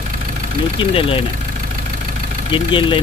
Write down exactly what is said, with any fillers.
นิ้วจิ้มได้เลยเนี่ยเย็นๆเลย